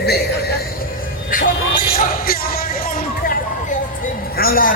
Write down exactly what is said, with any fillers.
শক্তি আমার কণ্ঠে আছে।